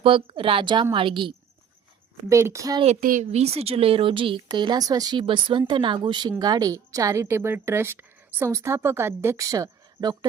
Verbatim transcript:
पक राजा माळगी. बेडख्याळ येथे वीस जुलै रोजी कैलासवासी बसवंत नागू शिंगाडे चॅरिटेबल ट्रस्ट संस्थापक अध्यक्ष डॉक्टर